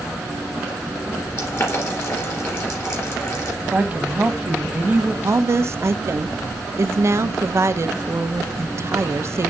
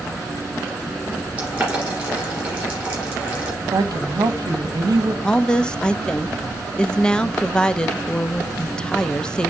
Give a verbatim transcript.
If I can help you any way. All this, I think, is now provided for with entire safety.